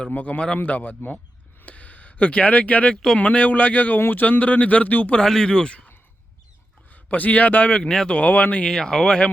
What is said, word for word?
અમારા અમદાવાદમાં ક્યારેક ક્યારેક તો મને એવું લાગે કે હું ચંદ્રની ધરતી ઉપર હાલી રહ્યો છું. પછી યાદ આવે કે ત્યાં તો હવા નહીં, અહીંયા હવા હે